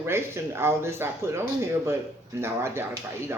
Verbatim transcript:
All this I put on here, but no, I doubt if I eat all